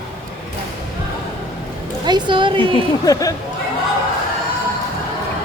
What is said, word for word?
Ay, sorry.